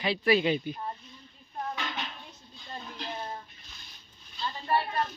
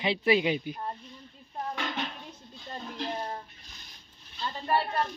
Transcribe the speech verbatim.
खायचंय काय ती रेसिपी चालली आता काय कर